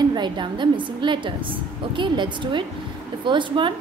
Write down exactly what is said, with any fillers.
and write down the missing letters. Okay, let's do it. The first one,